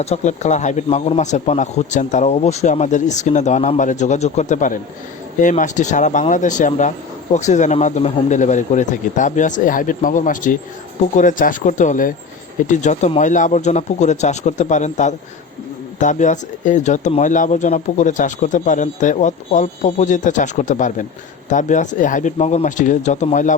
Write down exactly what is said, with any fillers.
Chocolate colour hybrid মাগুর মাছের পোনা খুঁজছেন তারা অবশ্যই আমাদের স্ক্রিনে দেওয়া নাম্বারে যোগাযোগ করতে পারেন। এই মাছটি সারা বাংলাদেশে আমরা অক্সিজেনের মাধ্যমে হোম ডেলিভারি করে থাকি। তা বিয়াস এই হাইব্রিড মাগুর মাছটি পুকুরে চাষ করতে হলে এটি যত ময়লা আবর্জনা পুকুরে চাষ করতে পারেন তার তা বিয়াস এই যত ময়লা আবর্জনা পুকুরে চাষ করতে পারেন তে অল্প পুঁজিতে চাষ করতে পারবেন। তা বিয়াস এই হাইব্রিড মাগুর মাছটিকে যত ময়লা